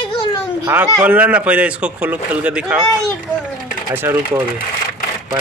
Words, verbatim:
हाँ खोलना ना, पहले इसको खोलो, खोल के दिखाओ। अच्छा रुको अभी।